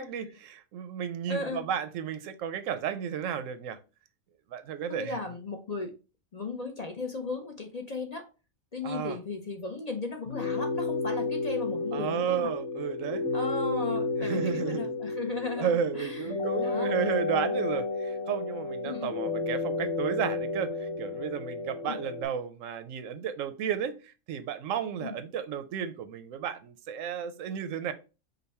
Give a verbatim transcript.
đi, mình nhìn vào bạn thì mình sẽ có cái cảm giác như thế nào được nhỉ? Bạn thử có Có nghĩa thể là một người vẫn vẫn chạy theo xu hướng, vẫn chạy theo trend á, tuy nhiên thì Ờ. thì thì vẫn nhìn cho nó vẫn lạ lắm, nó không phải là cái trend mà mọi người vẫn theo đâu. Ờ, ừ, đấy. Ờ, bạn bạn hiểu rồi đó. Ừ, mình cũng cũng Đó. hơi hơi đoán được rồi. Không, nhưng mà mình đang Ừm, tò mò ừm. về cái phong cách tối giản đấy cơ. Kiểu như bây giờ mình gặp bạn lần đầu mà nhìn ấn tượng đầu tiên ấy, thì bạn mong là Ừm. ấn tượng đầu tiên của mình với bạn sẽ sẽ như thế nào?